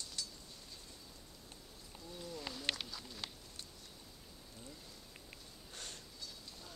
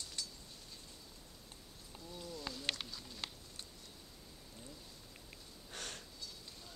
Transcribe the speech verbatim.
Oh, that is great. Huh?